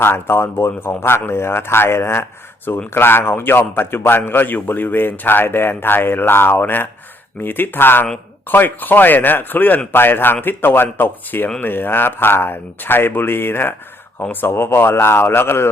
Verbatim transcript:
ผ่านตอนบนของภาคเหนือไทยนะฮะศูนย์กลางของหย่อมปัจจุบันก็อยู่บริเวณชายแดนไทยลาวนะฮะมีทิศทางค่อยๆนะเคลื่อนไปทางทิศตะวันตกเฉียงเหนือผ่านชัยบุรีนะฮะของสปป.ลาวแล้วก็